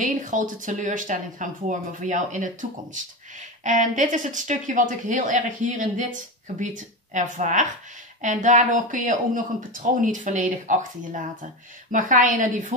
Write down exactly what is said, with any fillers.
een hele grote teleurstelling gaan vormen voor jou in de toekomst. En dit is het stukje wat ik heel erg hier in dit gebied ervaar. En daardoor kun je ook nog een patroon niet volledig achter je laten. Maar ga je naar die